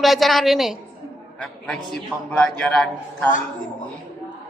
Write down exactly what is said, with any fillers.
Pembelajaran hari ini? Refleksi pembelajaran kali ini